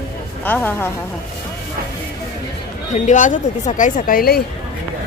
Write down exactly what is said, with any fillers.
हा हा हा हा हा थंडी वाजत होती सकाळी सकाळी लई.